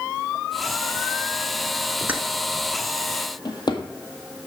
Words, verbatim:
(no speech)